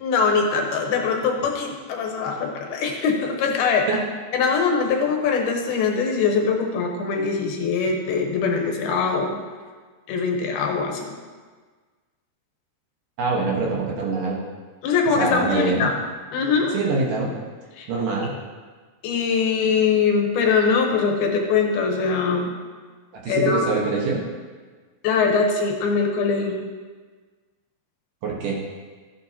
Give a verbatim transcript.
No, ni tanto. De pronto un poquito más abajo, pero ahí. Pues a ver, éramos normalmente como cuarenta estudiantes y yo siempre ocupaba como el diecisiete, bueno, el deseado, el veinteavo, así. Ah, bueno, pero tampoco tan mal. O sea, como que Está estamos en la mitad. bien. Ujú. Sí, la mitad. Normal. Y, pero no, pues, ¿qué te cuento? O sea, ¿A ti sí te era, gustaba el colegio? la verdad sí, amé el colegio. ¿Por qué?